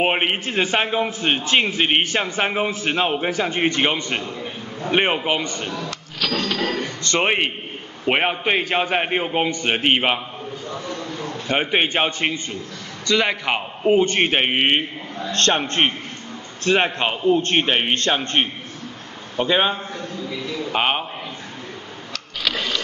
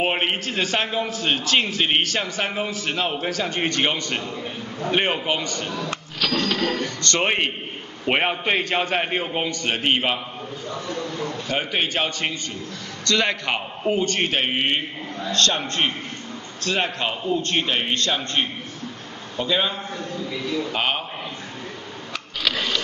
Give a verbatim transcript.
我离镜子三公尺，镜子离相三公尺，那我跟相距离几公尺？六公尺。所以我要对焦在六公尺的地方，而对焦清楚。这在考物距等于相距，这在考物距等于相距 ，OK 吗？好。